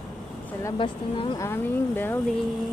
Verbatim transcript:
Sa labas to ng aming building.